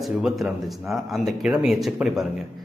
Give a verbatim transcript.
விபத்து நடந்துச்சுன்னா அந்த கிழமையை செக் பண்ணி பாருங்கள்.